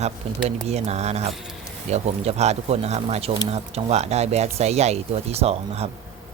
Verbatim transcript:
ครับเพื่อนๆพี่นานะครับเดี๋ยวผมจะพาทุกคนนะครับมาชมนะครับจังหวะได้แบสไซส์ใหญ่ตัวที่สองนะครับ